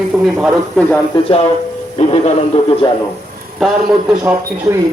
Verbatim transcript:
তুমি ভারতকে জানতে চাও, বিবেকানন্দকে জানো। তার মধ্যে সবকিছুই